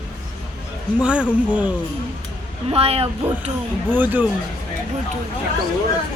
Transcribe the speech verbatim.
Maya mo. Maya butum. Budum. Butum.